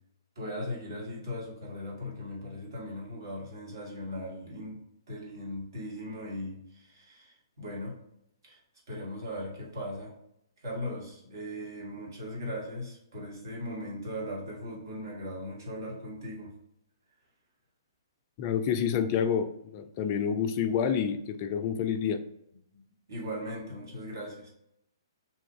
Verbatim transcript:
pueda seguir así toda su carrera porque me parece también un jugador sensacional, inteligentísimo y bueno, esperemos a ver qué pasa. Carlos, eh, muchas gracias por este momento de hablar de fútbol, me agrada mucho hablar contigo. Claro que sí, Santiago, también un gusto igual y que tengas un feliz día. Igualmente, muchas gracias.